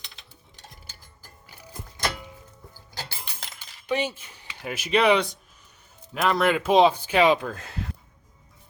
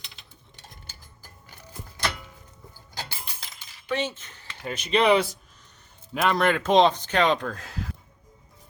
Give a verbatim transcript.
Bink. There she goes. Now I'm ready to pull off this caliper.